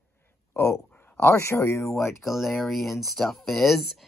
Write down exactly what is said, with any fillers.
Oh, I'll show you what Galarian stuff is.